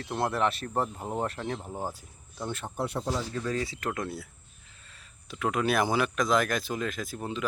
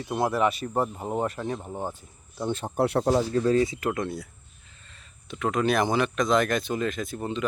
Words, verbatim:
তোমাদের আশীর্বাদ ভালোবাসা নিয়ে ভালো আছি। তো আমি সকাল সকাল আজকে বেরিয়েছি টোটো নিয়ে। তো টোটো নিয়ে এমন একটা জায়গায় চলে এসেছি বন্ধুরা,